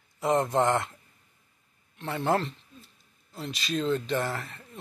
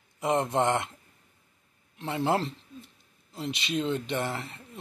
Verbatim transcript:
of uh, my mom when she would uh,